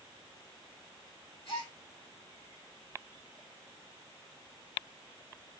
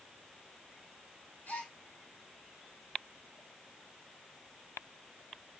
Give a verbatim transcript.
(no speech)